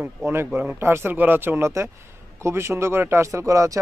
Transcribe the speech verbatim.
অনেক বড় এবং টার্সেল করা আছে ওনাতে, খুবই সুন্দর করে টার্সেল করা আছে।